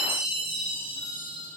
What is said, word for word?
(no speech)